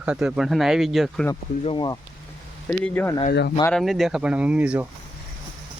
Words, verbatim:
ખાતો પણ હે આવી ગયો ફૂલ ફૂલ જો હું પેલી જો ને મારા નહીં દેખા પણ મમ્મી જો